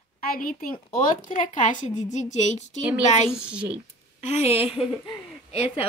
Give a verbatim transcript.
Ali tem outra caixa de D J que quem é vai... D J. Ah, é. Essa